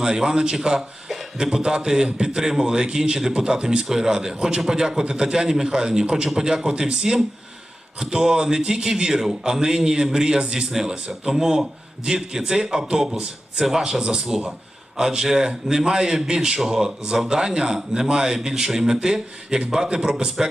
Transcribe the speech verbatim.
Іванчиха депутати підтримували, як і інші депутати міської ради. Хочу подякувати Тетяні Михайлівні, хочу подякувати всім, хто не тільки вірив, а нині мрія здійснилася. Тому, дітки, цей автобус – це ваша заслуга. Адже немає більшого завдання, немає більшої мети, як дбати про безпеку